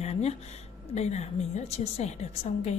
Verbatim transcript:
Đây là mình đã chia sẻ được xong cái